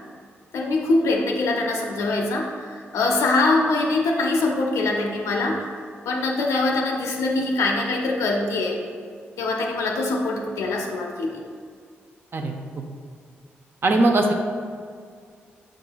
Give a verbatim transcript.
तर मी खूप प्रयत्न केला त्यांना समजवायचा. अ, सहा महिने तर नाही सपोर्ट केला त्यांनी मला. पण नंतर जेव्हा त्यांना दिसलं, की ही काही ना काहीतरी करतीये, तेव्हा त्यांनी मला तो सपोर्ट द्यायला सुरुवात केली. अरे वाह! खूप आणि मग असं